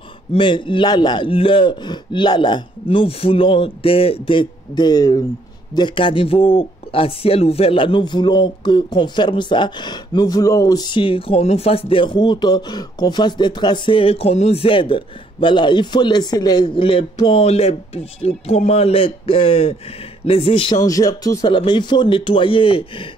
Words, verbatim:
Mais là, là, le, là, là, nous voulons des, des, des, des caniveaux à ciel ouvert. Là, nous voulons que qu'on ferme ça. Nous voulons aussi qu'on nous fasse des routes, qu'on fasse des tracés, qu'on nous aide. Voilà, il faut laisser les, les ponts, les, comment les, euh, les échangeurs, tout ça là. Mais il faut nettoyer